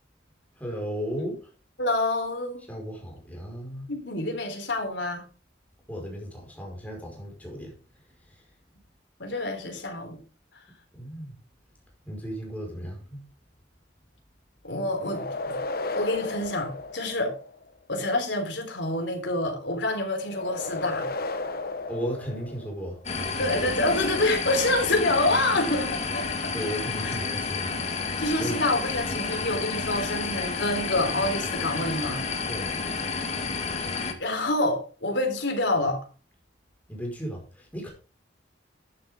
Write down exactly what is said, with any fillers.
Hello，Hello，下午好呀。你那边也是下午吗？我这边是早上，我现在早上九点。我这边也是下午。你最近过得怎么样？我我我给你分享，就是我前段时间不是投那个，我不知道你有没有听说过四大？我肯定听说过，对对对，哦对对对，我上次聊忘对，我肯定听说过四大。就是四大，我不是在请 K P，我跟你说我申请了一个那个 audit 的岗位嘛，对，然后我被拒掉了。你被拒了，你可